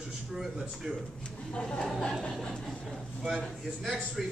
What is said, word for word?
So screw it, let's do it. But his next three